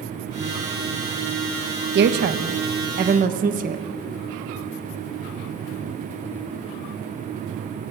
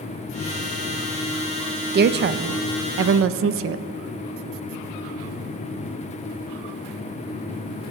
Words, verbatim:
Dear Charlie, ever most sincerely.